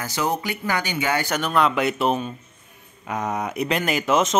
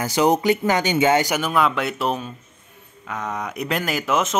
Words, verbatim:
So, click natin guys, ano nga ba itong uh, event na ito. So,